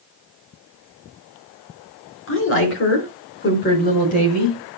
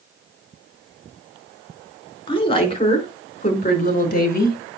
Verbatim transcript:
I like her, whimpered little Davy.